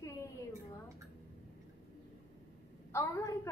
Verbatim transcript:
Kayla. Oh my god.